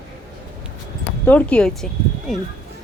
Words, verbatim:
তোর কি হয়েছে?